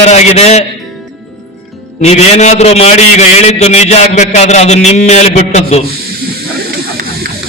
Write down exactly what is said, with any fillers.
ಆಗಿದೆ. ನೀವೇನಾದ್ರೂ ಮಾಡಿ ಈಗ ಹೇಳಿದ್ದು ನಿಜ ಆಗ್ಬೇಕಾದ್ರೆ ಅದು ನಿಮ್ಮ ಮೇಲೆ ಬಿಟ್ಟದ್ದು.